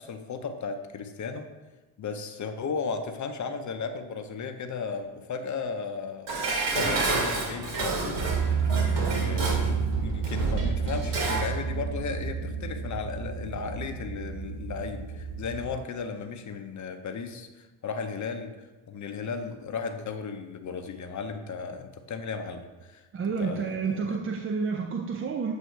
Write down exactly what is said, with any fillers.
نفس الخطة بتاعت كريستيانو، بس هو ما تفهمش عامل زي اللعيبة البرازيلية كده وفجأة يمكن ما تفهمش اللعيبة دي برضه هي هي بتختلف من على عقلية اللعيب. زي نيمار كده لما مشي من باريس راح الهلال، ومن الهلال راح الدوري البرازيلي. يا معلم انت انت بتعمل ايه يا معلم؟ ايوه، انت انت انت كنت في ال- كنت فوق